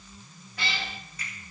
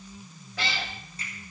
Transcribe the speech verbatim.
(no speech)